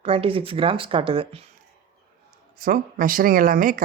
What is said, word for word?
Twenty six grams காட்டுது. So measuring எல்லாமே